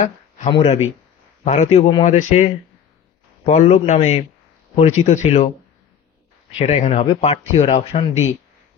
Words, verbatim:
হামুরাবি ভারতীয় উপমহাদেশে পল্লব নামে পরিচিত ছিল, সেটা এখানে হবে পার্থীয়রা, অপশন ডি